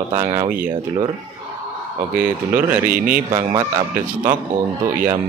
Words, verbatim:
Kota Ngawi ya dulur. Oke dulur, hari ini Bang Mat update stok untuk Yamaha